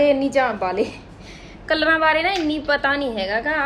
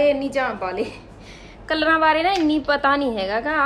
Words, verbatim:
ਇੰਨੀ ਜਾਂ ਵਾਲੇ ਕਲਰਾਂ ਬਾਰੇ ਨਾ ਇੰਨੀ ਪਤਾ ਨਹੀਂ ਹੈਗਾ ਗਾ।